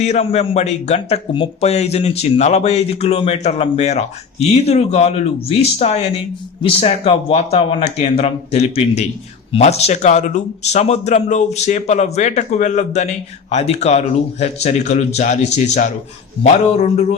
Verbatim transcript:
తీరం వెంబడి గంటకు ముప్పై ఐదు నుంచి నలభై ఐదు కిలోమీటర్ల మేర ఈదురుగాలులు వీస్తాయని విశాఖ వాతావరణ కేంద్రం తెలిపింది. మత్స్యకారులు సముద్రంలో చేపల వేటకు వెళ్ళొద్దని అధికారులు హెచ్చరికలు జారీ చేశారు. మరో రెండు